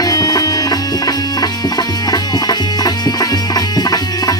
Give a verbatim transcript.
(no speech)